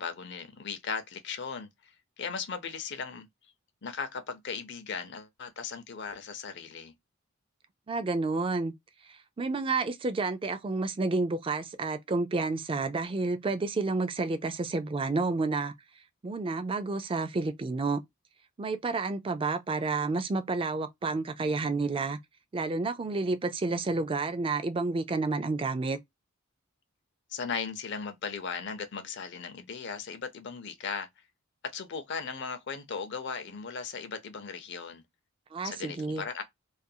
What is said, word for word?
bago nilang wika at leksyon. Kaya mas mabilis silang nakakapagkaibigan at mataas ang tiwala sa sarili. Ah, gano'n. May mga estudyante akong mas naging bukas at kumpiyansa dahil pwede silang magsalita sa Cebuano muna, muna bago sa Filipino. May paraan pa ba para mas mapalawak pa ang kakayahan nila, lalo na kung lilipat sila sa lugar na ibang wika naman ang gamit? Sanayin silang magpaliwanag at magsali ng ideya sa iba't ibang wika at subukan ang mga kwento o gawain mula sa iba't ibang rehiyon. Ah, Sa ganitong sige. paraan,